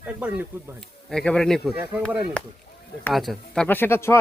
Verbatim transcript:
একবারে নিখুঁত ভাই, একেবারে নিখুঁত, একেবারে নিখুঁত। আচ্ছা, তারপর সেটা ছয়